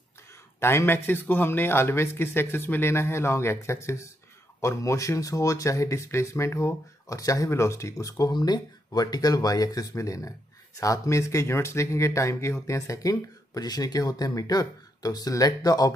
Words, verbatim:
Time axis को हमने always किस एक्सिस में लेना है, लॉन्ग एक्स एक्सिस, और मोशंस हो चाहे डिस्प्लेसमेंट हो और चाहे वेलोसिटी, उसको हमने वर्टिकल वाई एक्सिस में लेना है। साथ में इसके यूनिट्स लिखेंगे, टाइम के होते हैं सेकंड, पोजीशन के होते हैं मीटर। तो लेट द